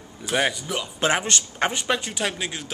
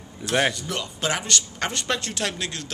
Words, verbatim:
Exactly. No, but I res- I respect you type niggas.